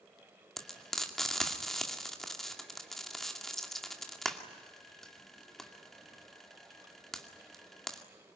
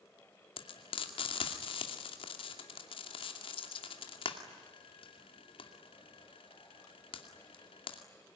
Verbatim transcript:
(no speech)